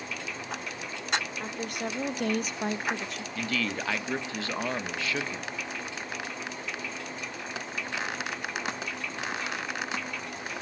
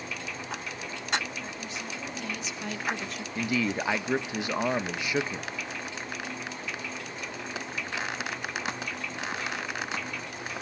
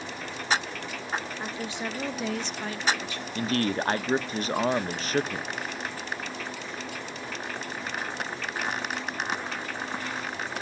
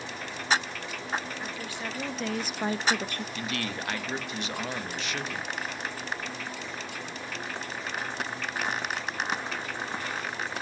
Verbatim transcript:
After several days' fight for the chicken. Indeed, I gripped his arm and shook him.